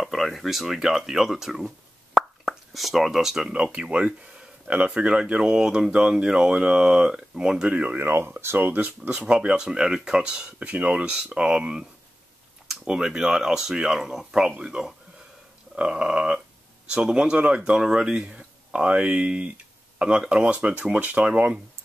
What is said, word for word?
But I recently got the other two, Stardust and Milky Way, and I figured I'd get all of them done, you know, in uh, one video, you know. So this this will probably have some edit cuts, if you notice, um, or maybe not. I'll see. I don't know. Probably though. Uh, so the ones that I've done already, I I'm not. I don't want to spend too much time on.